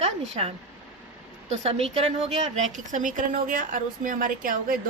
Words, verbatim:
का निशान। तो समीकरण हो गया, रैखिक समीकरण हो गया, और उसमें हमारे क्या हो गए, दो